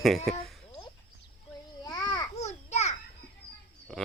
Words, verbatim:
Kuda.